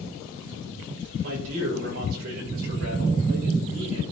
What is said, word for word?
My dear, remonstrated Mister Rattle, I didn't mean it.